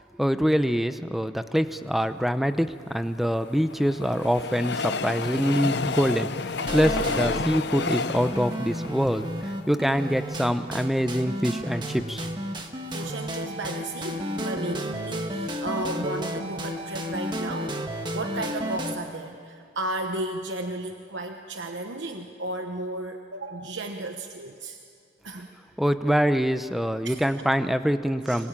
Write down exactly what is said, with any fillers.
Oh, it really is. Uh, the cliffs are dramatic and the beaches are often surprisingly golden. Plus, the seafood is out of this world. You can get some amazing fish and chips. Fish and chips by the sea are making me uh, want to book a trip right now. What kind of walks are there? Are they generally quite challenging or more gentle streets? Oh, it varies. Uh, you can find everything from